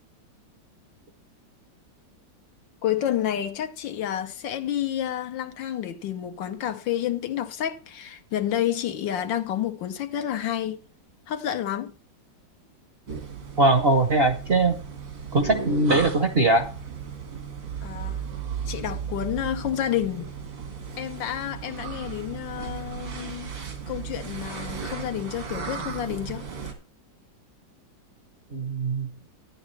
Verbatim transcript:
Cuối tuần này chắc chị à, sẽ đi à, lang thang để tìm một quán cà phê yên tĩnh đọc sách. Gần đây chị à, đang có một cuốn sách rất là hay, hấp dẫn lắm. Wow, ồ thế à? Chứ cuốn sách đấy là cuốn sách gì ạ? À, chị đọc cuốn à, Không gia đình. Em đã em đã nghe đến à, câu chuyện à, Không gia đình chưa? Tiểu thuyết Không gia đình chưa? Ừm,